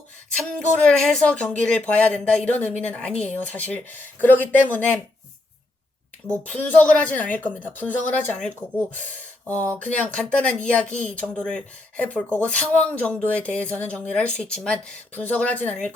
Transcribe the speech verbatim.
참고를 해서 경기를 봐야 된다 이런 의미는 아니에요. 사실 그렇기 때문에 뭐 분석을 하진 않을 겁니다. 분석을 하지 않을 거고 어 그냥 간단한 이야기 정도를 해볼 거고 상황 정도에 대해서는 정리를 할 수 있지만 분석을 하진 않을